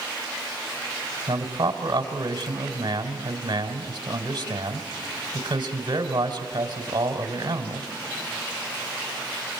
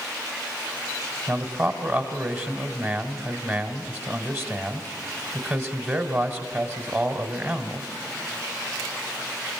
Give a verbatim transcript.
Now the proper operation of man as man is to understand, because he thereby surpasses all other animals.